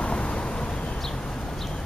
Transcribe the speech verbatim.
(no speech)